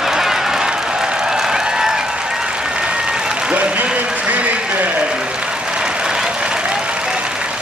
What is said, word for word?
The Unitarian